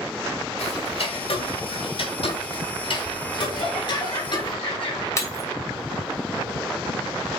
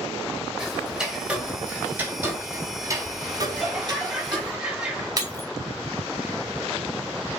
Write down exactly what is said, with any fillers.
(no speech)